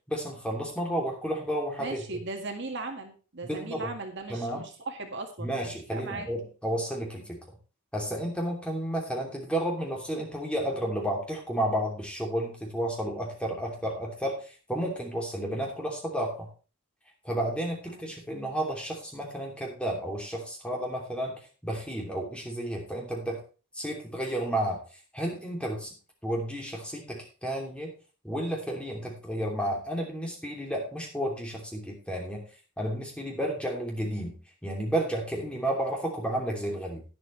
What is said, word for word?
بس نخلص بنروح، كل واحد بروح على ماشي، بيته. ده زميل عمل، ده زميل بالضبط. عمل، ده مش مش تمام. صاحب اصلا، ماشي، ماشي انا خليني معاك. أو- اوصل لك الفكره. هسا انت ممكن مثلا تتقرب منه، تصير انت وياه اقرب لبعض، بتحكوا مع بعض بالشغل، بتتواصلوا اكثر اكثر اكثر، فممكن توصل لبناتكم للصداقه. فبعدين بتكتشف انه هذا الشخص مثلا كذاب، او الشخص هذا مثلا بخيل او اشي زي هيك، فانت بدك تصير تتغير معه. هل انت بتص- بتورجيه شخصيتك الثانية، ولا فعليا انت بتتغير معه؟ انا بالنسبة لي لا، مش بورجيه شخصيتي الثانية. انا بالنسبة لي برجع للقديم، يعني برجع كأني ما بعرفك وبعاملك زي الغريب.